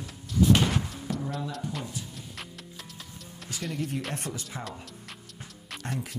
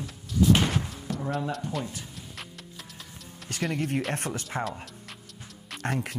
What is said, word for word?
around that point. It's going to give you effortless power and control.